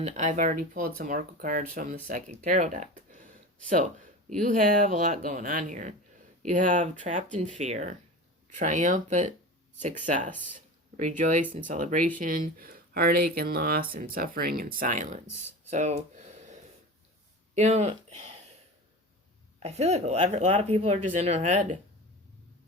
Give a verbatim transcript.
And I've already pulled some Oracle cards from the Psychic Tarot deck. So, you have a lot going on here. You have trapped in fear, triumphant success, rejoice and celebration, heartache and loss and suffering and silence. So, you know, I feel like a lot of people are just in their head.